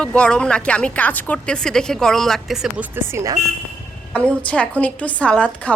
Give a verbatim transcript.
গরম নাকি আমি কাজ করতেছি দেখে গরম লাগতেছে বুঝতেছি না। আমি হচ্ছে এখন একটু সালাদ খাবো।